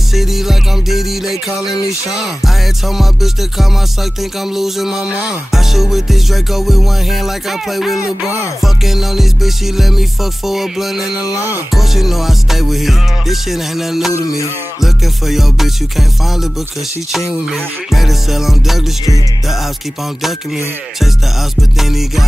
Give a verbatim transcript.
City like I'm Diddy, they calling me Sean. I had told my bitch to call my psych, think I'm losing my mom. I shoot with this Draco with one hand like I play with LeBron. Fucking on this bitch, she let me fuck for a blunt and a line. Of course you know I stay with him, this shit ain't nothing new to me. Looking for your bitch, you can't find her because she cheating with me. Made her sell on Douglas Street, the ops keep on ducking me. Chase the ops, but then he got